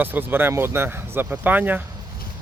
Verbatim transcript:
Зараз розберемо одне запитання.